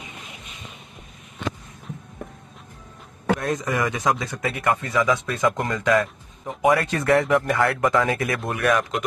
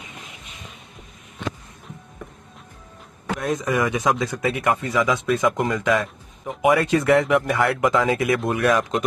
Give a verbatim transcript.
Guys जैसा आप देख सकते हैं कि काफी ज्यादा स्पेस आपको मिलता है। तो और एक चीज गाइस मैं अपनी हाइट बताने के लिए भूल गया आपको, तो